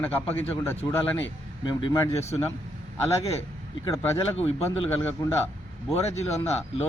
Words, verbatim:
మనకు అప్పగించకుండా చూడాలని మేము డిమాండ్ చేస్తున్నాం. అలాగే ఇక్కడ ప్రజలకు ఇబ్బందులు కలగకుండా బోరజిలో ఉన్న